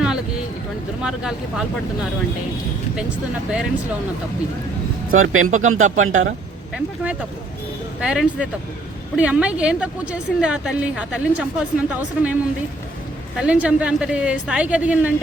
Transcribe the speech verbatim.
వాళ్ళకి ఇటువంటి దుర్మార్గాలకి పాల్పడుతున్నారు అంటే పెంచుతున్న పేరెంట్స్లో ఉన్న తప్పు ఇది. సార్ పెంపకం తప్పు అంటారా? పెంపకమే తప్పు, పేరెంట్స్దే తప్పు. ఇప్పుడు ఈ అమ్మాయికి ఏం తక్కువ చేసింది ఆ తల్లి? ఆ తల్లిని చంపాల్సినంత అవసరం ఏముంది? తల్లిని చంపే అంతటి స్థాయికి ఎదిగిందంటే